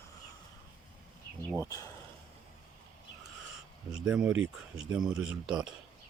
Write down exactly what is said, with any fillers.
От. Ждемо рік, ждемо результат.